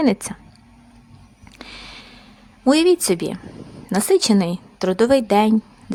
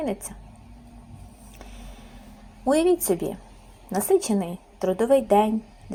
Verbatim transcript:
зміниться. Уявіть собі, насичений трудовий день,